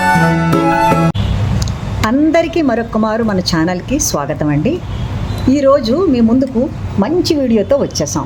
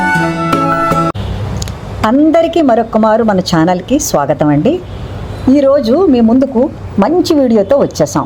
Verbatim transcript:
అందరికీ మరొకమారు మన ఛానల్కి స్వాగతం అండి. ఈరోజు మీ ముందుకు మంచి వీడియోతో వచ్చేసాం.